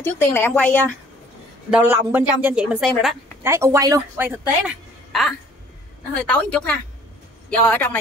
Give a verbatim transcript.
Trước tiên là em quay đầu lòng bên trong cho anh chị mình xem rồi đó. Đấy, ô quay luôn, quay thực tế nè. Đó, nó hơi tối một chút ha, do ở trong này